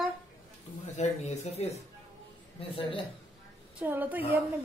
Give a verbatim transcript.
तुम्हारे साइड नहीं है इसका फेस, मेरे साइड है। चलो तो ये हमने